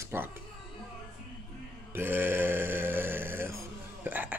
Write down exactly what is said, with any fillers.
Fuck. Death.